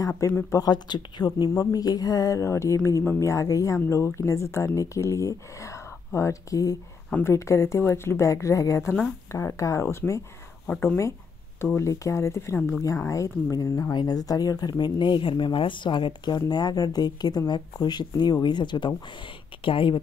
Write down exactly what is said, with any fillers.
यहाँ पे मैं पहुँच चुकी हूँ अपनी मम्मी के घर और ये मेरी मम्मी आ गई है हम लोगों की नज़र उतारने के लिए। और कि हम वेट कर रहे थे, वो एक्चुअली बैग रह गया था ना कार कार उसमें ऑटो में, तो लेके आ रहे थे। फिर हम लोग यहाँ आए तो मैंने हमारी नज़र उतारी और घर में नए घर में हमारा स्वागत किया। और नया घर देख के तो मैं खुश इतनी हो गई, सच बताऊँ कि क्या ही